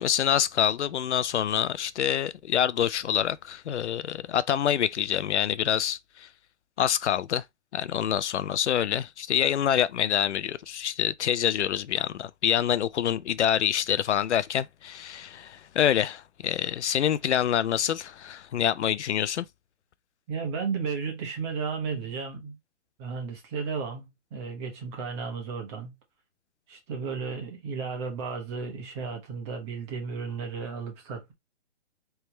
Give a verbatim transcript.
Ve sene az kaldı. Bundan sonra işte yardoç olarak e, atanmayı bekleyeceğim. Yani biraz az kaldı. Yani ondan sonrası öyle. İşte yayınlar yapmaya devam ediyoruz. İşte tez yazıyoruz bir yandan. Bir yandan okulun idari işleri falan derken öyle. E, senin planlar nasıl? Ne yapmayı düşünüyorsun? Ya ben de mevcut işime devam edeceğim. Mühendisliğe devam. Ee, geçim kaynağımız oradan. İşte böyle ilave bazı iş hayatında bildiğim ürünleri alıp sat